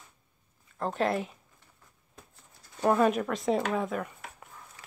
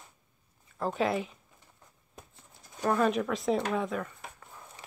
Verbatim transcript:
Okay? one hundred percent leather.